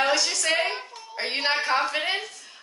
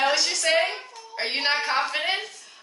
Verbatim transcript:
Is that what you're saying? Are you not confident?